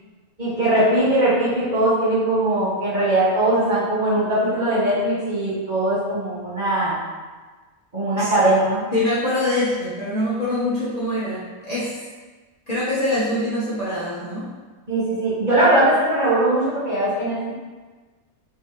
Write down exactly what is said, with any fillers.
Y que repite y repite y todos tienen como, que en realidad todos están como en un capítulo de Netflix y todo es como una, como una cadena. Sí, me acuerdo de este, pero no me acuerdo mucho cómo era. Es, creo que es de las últimas temporadas, ¿no? Sí, sí, sí. Yo la verdad es que me revuelvo mucho porque ya ves que Netflix